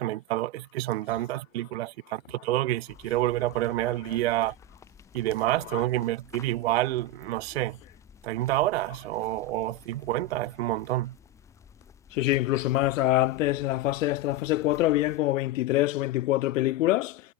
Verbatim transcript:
conectado. Es que son tantas películas y tanto todo que si quiero volver a ponerme al día y demás, tengo que invertir igual, no sé, treinta horas o, o cincuenta, es un montón. Sí, sí, incluso más. Antes, en la fase, hasta la fase cuatro, habían como veintitrés o veinticuatro películas